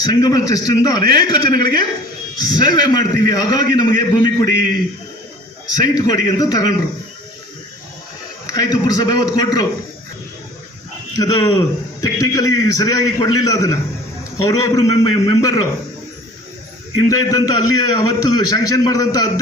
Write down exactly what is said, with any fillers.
ಸಂಗಮ ಟ್ರಸ್ಟಿಂದ ಅನೇಕ ಜನಗಳಿಗೆ ಸೇವೆ ಮಾಡ್ತೀವಿ, ಹಾಗಾಗಿ ನಮಗೆ ಭೂಮಿ ಕೊಡಿ, ಸೈಟ್ ಕೊಡಿ ಅಂತ ತಗೊಂಡ್ರು. ಆಯಿತು, ಪುರಸಭೆ ಹೊತ್ತು ಕೊಟ್ಟರು. ಅದು ಟೆಕ್ನಿಕಲಿ ಸರಿಯಾಗಿ ಕೊಡಲಿಲ್ಲ. ಅದನ್ನು ಅವರು ಒಬ್ಬರು ಮೆಂಬರು ಹಿಂದೆ ಇದ್ದಂಥ ಅಲ್ಲಿ ಅವತ್ತು ಶಾಂಕ್ಷನ್ ಮಾಡಿದಂಥ